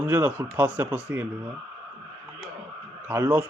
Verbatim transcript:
Olunca da full pas yapası geliyor. Carlos